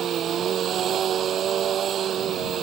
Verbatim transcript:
(no speech)